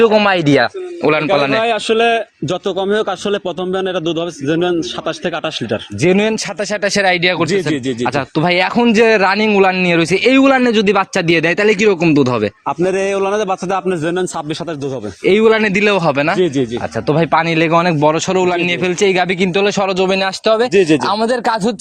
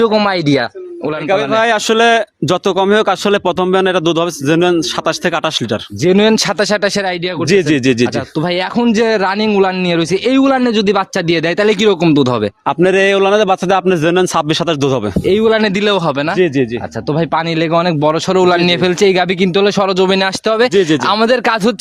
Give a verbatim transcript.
এরকম আইডিয়া উলান পালানে ভাই আসলে যত কম হোক আসলে প্রথম বিয়ান এটা দুধ হবে জেনুইন সাতাশ থেকে আঠাশ লিটার জেনুইন সাতাশ আঠাশ এর আইডিয়া করছে জি জি জি আচ্ছা তো ভাই এখন যে রানিং উলান নিয়ে রয়েছে এই উলানে যদি বাচ্চা দিয়ে দেয় তাহলে কি রকম দুধ হবে আপনার এই উলানে বাচ্চা দিয়ে আপনার জেনুইন ছাব্বিশ সাতাশ দুধ হবে এই উলানে দিলেও হবে না জি জি জি আচ্ছা তো ভাই পানি লেগে অনেক বড় সরো উলান নিয়ে ফেলছে এই গাবি কিনতে হলে সরজমিনে আসতে হবে আমাদের কাজ